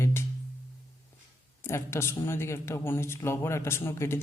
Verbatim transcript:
একটা শূন্য দিকে একটা উপনিচ লবর একটা শূন্য কেটে